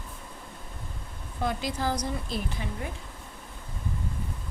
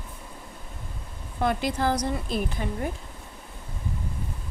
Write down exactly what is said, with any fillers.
forty thousand eight hundred.